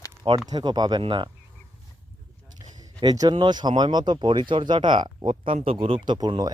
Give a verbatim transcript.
অর্ধেকও পাবেন না। এর জন্য সময় মতো পরিচর্যাটা অত্যন্ত গুরুত্বপূর্ণ।